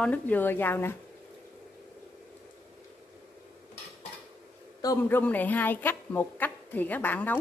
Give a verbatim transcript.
cho nước dừa vào nè. Tôm rum này hai cách, một cách thì các bạn nấu